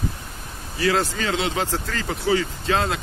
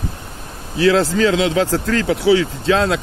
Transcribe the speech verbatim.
И размер ноль двадцать три подходит идеально